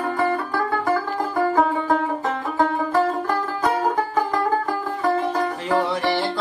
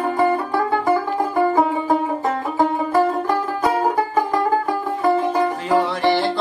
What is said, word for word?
(no speech)